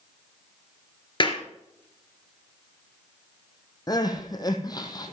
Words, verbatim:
(no speech)